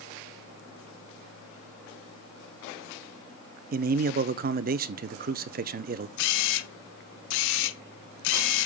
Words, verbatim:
In amiable accommodation to the crucifixion, it'll